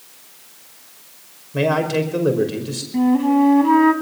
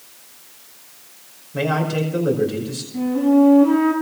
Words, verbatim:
May I take the liberty to...